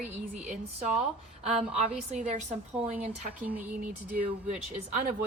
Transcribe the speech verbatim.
Very easy install. Um, obviously there's some pulling and tucking that you need to do, which is unavoidable